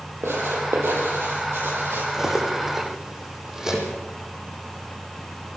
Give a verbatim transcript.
(no speech)